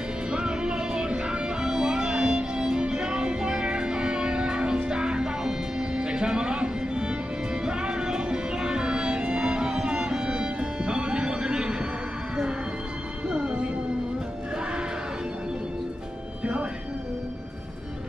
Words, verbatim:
Camera.